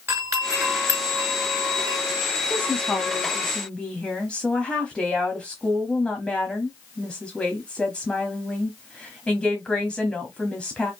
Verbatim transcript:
Missus Holliday will soon be here, so a half day out of school will not matter, Missus Waite said smilingly, and gave Grace a note for Miss Pat.